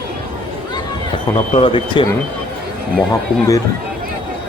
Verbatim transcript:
এখন আপনারা দেখছেন মহাকুম্ভের